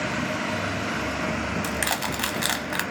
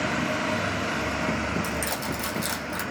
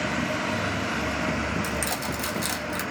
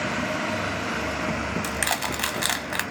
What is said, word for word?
(no speech)